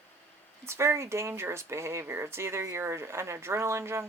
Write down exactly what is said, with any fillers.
It's very dangerous behavior. It's either you're an adrenaline junkie